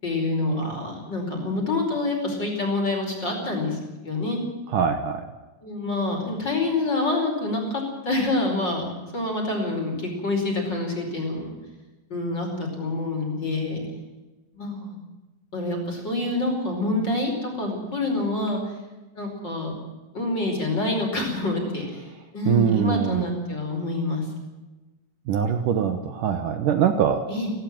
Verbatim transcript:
ていうのが、なんか、ま、もともとやっぱそういった問題もちょっとあったんですよね。はいはい。うん、まあ、でもタイミングが合わなくなかったら、まあ、そのまま多分結婚してた可能性っていうのも、うん、あったと思うんで、まあ、だからやっぱそういうなんか問題とか起こるのは、なんか運命じゃないのかもって、ううーん、今となっん。ては思います。なるほどなるほど。はいはい。ななんか、ええ。